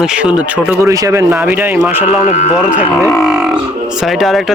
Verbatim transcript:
অনেক সুন্দর ছোট গরু হিসাবে নাভিটাই মাশাআল্লাহ অনেক বড় থাকবে। সাইডে আরেকটা